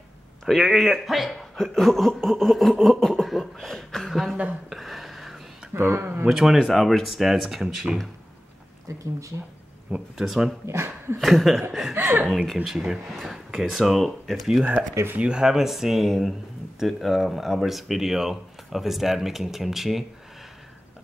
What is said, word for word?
はいはいはいはい。But which one is Albert's dad's kimchi? The kimchi. This one? Yeah. It's the only kimchi here. Okay, so if you ha if you haven't seen the, um, Albert's video of his dad making kimchi,